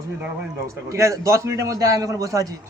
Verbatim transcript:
দশ মিনিটের মধ্যে আমি এখন বসে আছি।